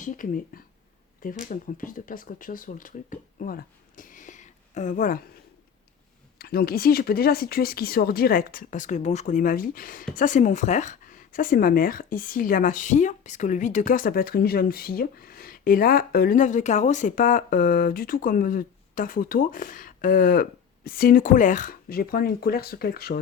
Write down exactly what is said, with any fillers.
chic, mais des fois ça me prend plus de place qu'autre chose sur le truc. Voilà. Euh, voilà. Donc ici, je peux déjà situer ce qui sort direct, parce que bon, je connais ma vie. Ça, c'est mon frère. Ça, c'est ma mère. Ici, il y a ma fille, puisque le huit de cœur, ça peut être une jeune fille. Et là, euh, le neuf de carreau, c'est pas euh, du tout comme ta photo. Euh, c'est une colère. Je vais prendre une colère sur quelque chose.